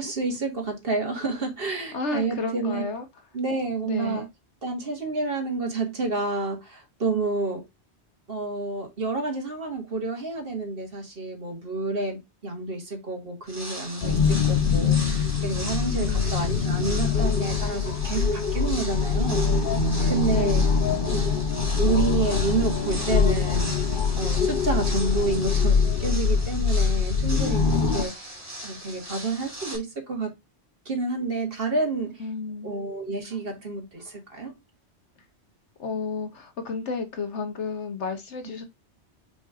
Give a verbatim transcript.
수 있을 것 같아요. 아 다이어트는 그런가요? 네 뭔가 네. 일단 체중계라는 거 자체가 너무 어 여러 가지 상황을 고려해야 되는데 사실 뭐 물의 양도 있을 거고 근육의 양도 있을 거고 그리고 화장실을 갔다 왔냐 안 갔다 왔냐에 따라서 계속 바뀌는 거잖아요. 근데 우리의 눈으로 볼 때는 어 숫자가 전부인 것처럼 느껴지기 때문에 충분히 그렇게 어 되게 과도할 수도 있을 것 같기는 한데 다른 음. 어 예시 같은 것도 있을까요? 어 아 근데 그 방금 말씀해 주셨